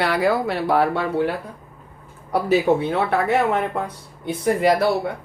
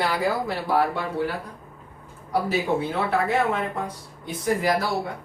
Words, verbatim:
आ गया हूँ, मैंने बार बार बोला था। अब देखो वी नॉट आ गया हमारे पास, इससे ज्यादा होगा।